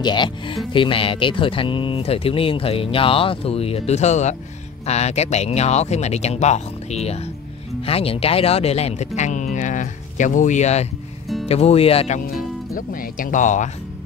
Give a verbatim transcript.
giả. Khi mà cái thời thanh thời thiếu niên, thời nhỏ, tuổi tuổi thơ á, à, các bạn nhỏ khi mà đi chăn bò thì à, hái những trái đó để làm thức ăn à, cho vui à, cho vui à, trong lúc mà chăn bò á.